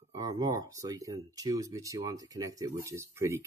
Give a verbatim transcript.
or more, so you can choose which you want to connect it, which is pretty